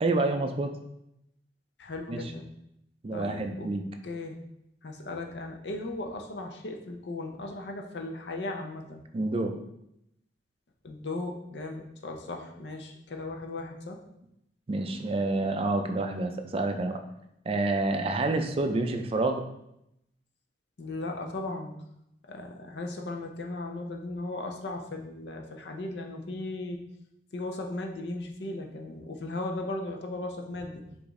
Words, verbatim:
ايوه ايوه مظبوط. حلو ماشي، جدا. ده طيب واحد ليك. اوكي، هسألك انا، ايه هو اسرع شيء في الكون، اسرع حاجة في الحياة عامة؟ دور. الضوء. جامد، سؤال صح. ماشي كده، واحد واحد صح. ماشي اه آه، كده واحد بس اسالك انا بقى. آه هل الصوت بيمشي في الفراغ؟ لا طبعا. آه، احنا لسه كنا بنتكلم عن النقطة دي، ان هو اسرع في ال- في الحديد، لانه في في وسط مادي بيمشي فيه، لكن وفي الهواء ده برضه يعتبر وسط مادي.